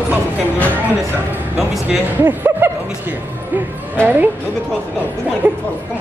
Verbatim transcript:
Closer, Kim, girl. Come on this side. Don't be scared. Don't be scared. Ready? A little bit closer. No, we want to get close. Come on.